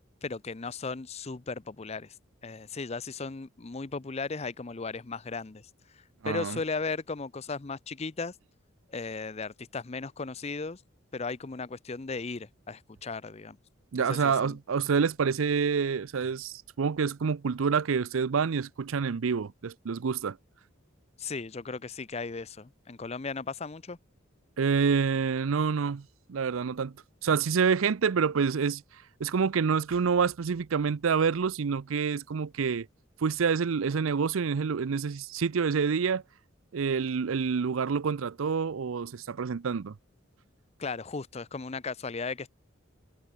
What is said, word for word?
pero que no son súper populares. Eh, sí, ya si son muy populares hay como lugares más grandes, pero Ah, suele haber como cosas más chiquitas eh, de artistas menos conocidos, pero hay como una cuestión de ir a escuchar, digamos. No ya, o sé si sea, eso. ¿a a ustedes les parece, o sea, es- supongo que es como cultura que ustedes van y escuchan en vivo, les, les gusta? Sí, yo creo que sí que hay de eso. ¿En Colombia no pasa mucho? Eh, no, no, la verdad no tanto. O sea, sí se ve gente, pero pues es, es como que no es que uno va específicamente a verlo, sino que es como que fuiste a ese, ese negocio y en ese, lu- en ese sitio ese día, el, el lugar lo contrató o se está presentando. Claro, justo, es como una casualidad de que